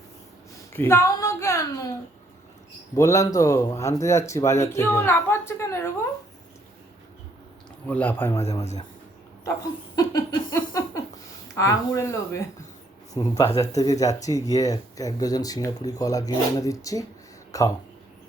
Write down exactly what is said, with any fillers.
দাও না কেন? বললাম তো আনতে যাচ্ছি বাজার থেকে। কি ও লাফাচ্ছে কেন এরকম? ও লাফায় মাঝে মাঝে আঙুরের লোভে। বাজার থেকে যাচ্ছি, গিয়ে এক ডজন সিঙ্গাপুরি কলা কিনে এনে দিচ্ছি, খাও।